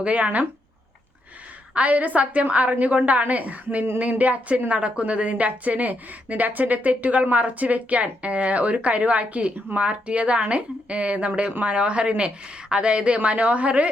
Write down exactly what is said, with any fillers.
യാണ്. ആ ഒരു സത്യം അറിഞ്ഞുകൊണ്ടാണ് നിന്റെ അച്ഛന് നടക്കുന്നത്. നിന്റെ അച്ഛന് നിന്റെ അച്ഛൻ്റെ തെറ്റുകൾ മറച്ചു വെക്കാൻ ഒരു കരുവാക്കി മാറ്റിയതാണ് നമ്മുടെ മനോഹറിനെ. അതായത് മനോഹർ